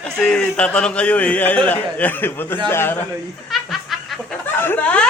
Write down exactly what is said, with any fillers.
Kasi tatanong kayo eh. Ayun na. Punta sa araw.